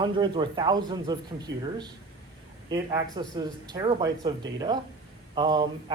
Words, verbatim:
hundreds or thousands of computers. It accesses terabytes of data. Um,